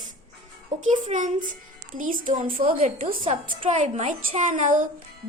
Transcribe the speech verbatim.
Okay friends, please don't forget to subscribe my channel.